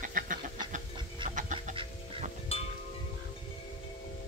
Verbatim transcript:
(no speech)